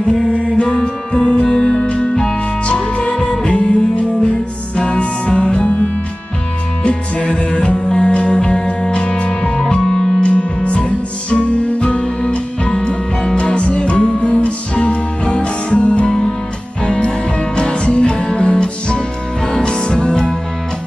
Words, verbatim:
저기는 위험했었어 이제는 사실 너만까지 울고 싶었어 너만까지 울고 싶었어